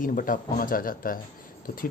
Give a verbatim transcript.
तीन बटा पाँच आ जाता है। तो थीटा